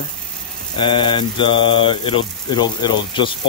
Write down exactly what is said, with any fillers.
and uh, it'll it'll it'll just fall